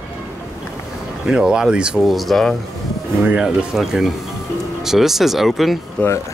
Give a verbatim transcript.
We know a lot of these fools, dog. And we got the fucking... So this says open, but